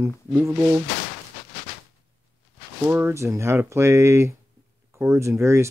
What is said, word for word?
movable chords and how to play chords in various